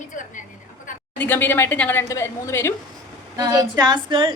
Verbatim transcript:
ഗംഭീരമായിട്ട് ഞങ്ങൾ രണ്ട് മൂന്ന് പേരും ടാസ്കുകൾ